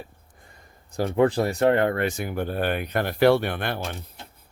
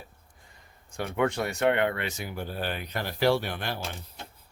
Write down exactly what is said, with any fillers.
So unfortunately, sorry Art Racing, but uh, he kind of failed me on that one.